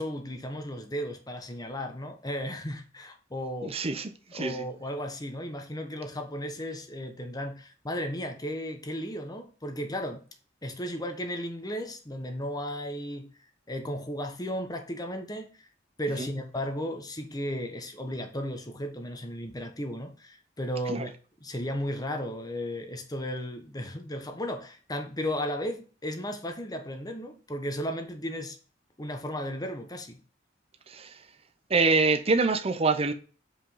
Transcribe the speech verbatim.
utilizamos los dedos para señalar, ¿no? Eh, o, sí, sí, sí. o, o algo así, ¿no? Imagino que los japoneses eh, tendrán... Madre mía, qué, qué lío, ¿no? Porque claro, esto es igual que en el inglés, donde no hay eh, conjugación prácticamente, pero sí. sin embargo sí que es obligatorio el sujeto, menos en el imperativo, ¿no? Pero claro. sería muy raro eh, esto del... del, del bueno, tan, pero a la vez es más fácil de aprender, ¿no? Porque solamente tienes una forma del verbo, casi. Eh, tiene más conjugación.